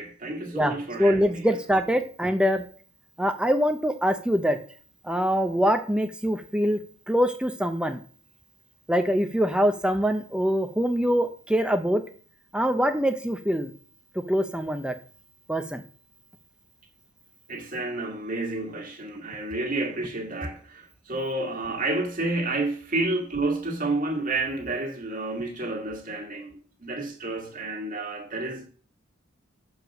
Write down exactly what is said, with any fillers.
Thank you so Yeah, much for so having let's me. get started. And uh, uh, I want to ask you that uh, what makes you feel close to someone? Like uh, if you have someone who, whom you care about, uh, what makes you feel to close someone that person? It's an amazing question. I really appreciate that. So, uh, I would say I feel close to someone when there is uh, mutual understanding, there is trust, and uh, there is